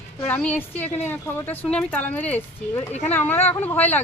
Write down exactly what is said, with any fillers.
এবার আমি এসছি এখানে খবরটা শুনে আমি তালা মেরে এসছি, এবার এখানে আমারও এখন ভয় লাগে।